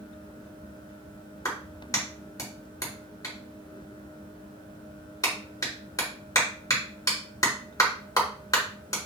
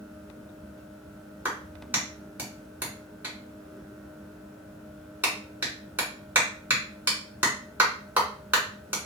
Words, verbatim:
(no speech)